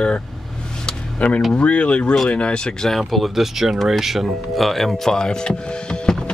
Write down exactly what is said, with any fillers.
I mean, really, really nice example of this generation uh, M five.